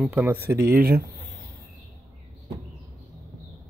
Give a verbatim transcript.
Limpa na cereja.